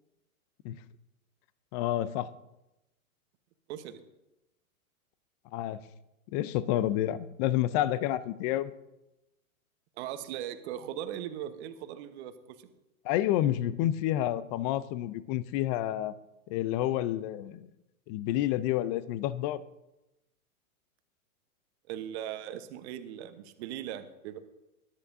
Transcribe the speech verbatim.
اه صح. كشري. عاش. ايه الشطاره دي يعني، لازم اساعدك انا عشان تجاوب. أما أصل خضار إيه اللي بيبقى في إيه الخضار اللي بيبقى في الكشري؟ ايوه، مش بيكون فيها طماطم وبيكون فيها اللي هو ال- البليله دي، ولا اسمه، مش ده خضار؟ ال- اسمه إيه ال- مش بليلة بيبقى.